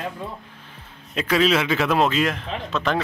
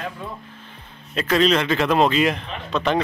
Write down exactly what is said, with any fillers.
bro एक करीली साडी खत्म हो गई है पतंग